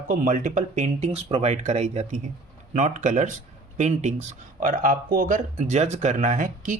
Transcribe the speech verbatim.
आपको multiple paintings provide कराई जाती हैं, नॉट कलर्स, पेंटिंग्स। और आपको अगर जज करना है कि